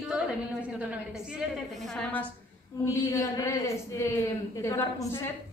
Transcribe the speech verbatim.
de mil novecientos noventa y siete. Tenéis además un vídeo en redes de, de Edward Punset